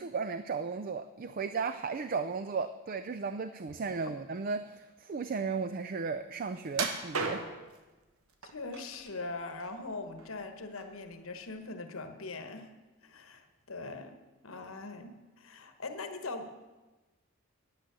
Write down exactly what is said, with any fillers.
去外面找工作，一回家还是找工作。对，这是咱们的主线任务，咱们的副线任务才是上学毕业。确实，然后我们这正在面临着身份的转变。对，哎，哎，那你找